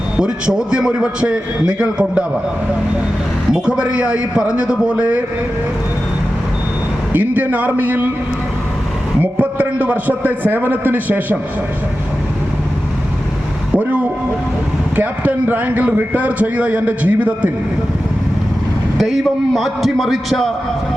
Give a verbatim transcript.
ഒരു ചോദ്യം ഒരുപക്ഷെ നിങ്ങൾക്കുണ്ടാവാം. മുഖവരയായി പറഞ്ഞതുപോലെ ഇന്ത്യൻ ആർമിയിൽ മുപ്പത്തിരണ്ട് വർഷത്തെ സേവനത്തിന് ശേഷം ഒരു ക്യാപ്റ്റൻ റാങ്കിൽ റിട്ടയർ ചെയ്ത എൻ്റെ ജീവിതത്തിൽ ദൈവം മാറ്റിമറിച്ച